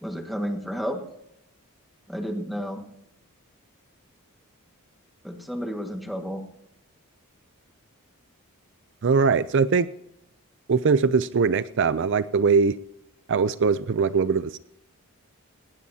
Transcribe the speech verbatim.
Was it coming for help? I didn't know. But somebody was in trouble. All right, so I think we'll finish up this story next time. I like the way how it goes, becoming like a little bit of a